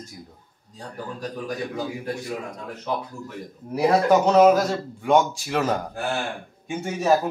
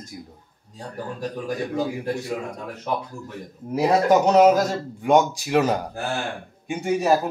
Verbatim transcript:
ছিল নেহাত তখনকার তোর কাছে ব্লগিংটা ছিল না, তাহলে শক প্রুফ হয়ে যেত। নেহাত তখন আমার কাছে ব্লগ ছিল না, হ্যাঁ, কিন্তু এই যে এখন